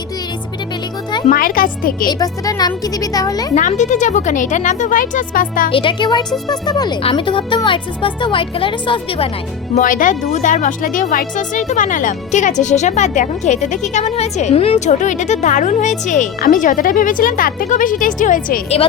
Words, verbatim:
তুই এই রেসিপিটা পেলি কোথায়? মায়ের কাছ থেকে। এই পাস্তাটার নাম কি দিবি তাহলে? নাম দিতে যাবো কেন, এটার নাম তো হোয়াইট সস পাস্তা। এটাকে হোয়াইট সস পাস্তা বলে? আমি তো ভাবতাম হোয়াইট সস পাস্তা হোয়াইট কালারের সস দিয়ে বানায়। ময়দা, দুধ আর মশলা দিয়ে হোয়াইট সসটাই তো বানালাম। ঠিক আছে সেসব বাদ দে, এখন খেতে দেখি কেমন হয়েছে। হুম ছোট, এটা তো দারুণ হয়েছে। আমি যতটা ভেবেছিলাম তার থেকেও বেশি টেস্টি হয়েছে। এবার